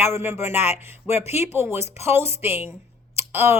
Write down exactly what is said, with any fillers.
I remember not, where people was posting, uh,